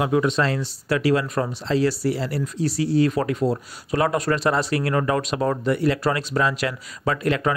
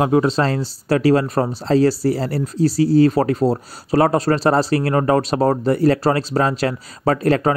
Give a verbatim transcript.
computer science thirty-one from I S C, and in E C E forty-four. So a lot of students are asking, you know, doubts about the electronics branch, and but electronics